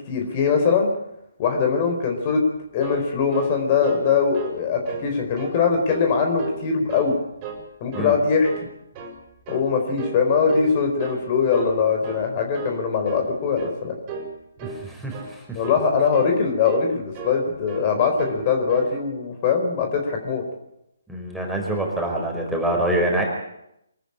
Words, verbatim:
كتير، في مثلا واحده منهم كان صوره ايميل فلو مثلا، ده ده ابلكيشن كان ممكن اقعد اتكلم عنه كتير قوي، ممكن اقعد يحكي هو مفيش فاهم، اهو دي صوره ايميل فلو، يلا لو عايزين اي حاجه كملوا مع بعضكم، يلا السلام. والله انا هوريك ال- هوريك السلايد، هبعت لك البتاع دلوقتي وفاهم هتضحك موت. يعني عايز اشوفها بصراحه، لا دي هتبقى رهيبه يعني.